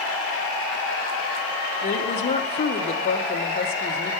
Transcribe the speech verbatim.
And it was not true that Buck and the Huskies